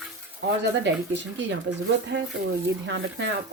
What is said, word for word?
और ज़्यादा डेडिकेशन की यहाँ पर ज़रूरत है, तो ये ध्यान रखना है आप